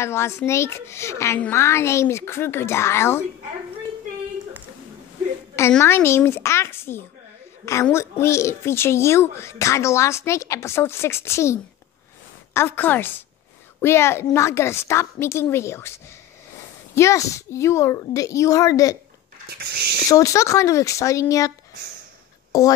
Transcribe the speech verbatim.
I was Snake, and my name is Crocodile, and my name is Axio, and we, we feature you, Kind of Lost Snake, episode sixteen. Of course, we are not gonna stop making videos. Yes, you are. You heard it. So it's not kind of exciting yet.